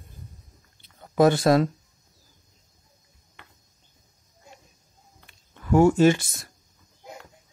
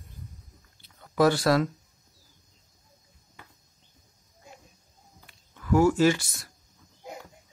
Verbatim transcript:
A person who eats